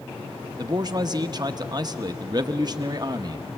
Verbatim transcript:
The bourgeoisie tried to isolate the revolutionary army